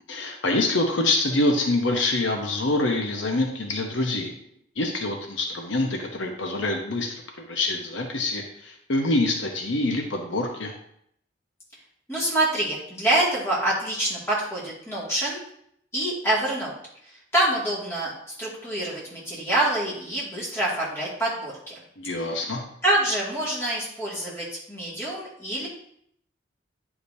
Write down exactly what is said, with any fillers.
А если вот хочется делать небольшие обзоры или заметки для друзей, есть ли вот инструменты, которые позволяют быстро превращать записи в мини-статьи или подборки? Ну смотри, для этого отлично подходит Notion и Evernote. Там удобно структурировать материалы и быстро оформлять подборки. Ясно. Также можно использовать Medium или